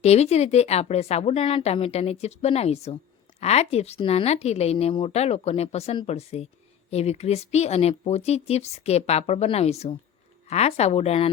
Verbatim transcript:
તેવી જ રીતે આપણે સાબુદાણા ટામેટાની ચિપ્સ બનાવીશું। આ ચિપ્સ નાનાથી લઈને મોટા લોકોને પસંદ પડશે એવી ક્રિસ્પી અને પોચી ચિપ્સ કે પાપડ બનાવીશું। આ સાબુદાણા